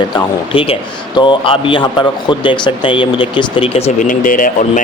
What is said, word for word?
देता हूँ। ठीक है, तो आप यहाँ पर ख़ुद देख सकते हैं ये मुझे किस तरीके से विनिंग दे रहा है और मैं